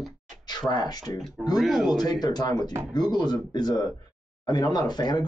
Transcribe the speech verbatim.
trash, dude. Google really? will take their time with you. Google is a is a. I mean, I'm not a fan of Google.